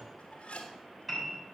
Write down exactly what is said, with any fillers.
(no speech)